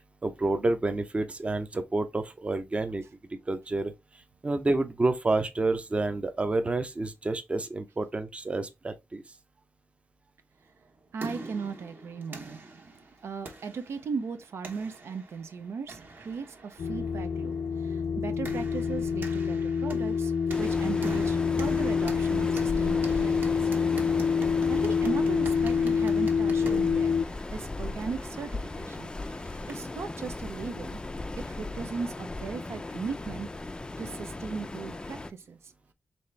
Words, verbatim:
a broader benefits and support of organic agriculture, uh, they would grow faster, and the awareness is just as important as practice. I cannot agree more. Uh, educating both farmers and consumers creates a feedback loop. Better practices lead to better products, which encourage further adoption of sustainable practices. I think another aspect we haven't touched on yet is organic certification. It's not just a label, it represents a verified commitment to sustainable practices.